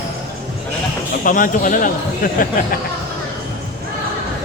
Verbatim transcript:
Magpamancho ka na lang.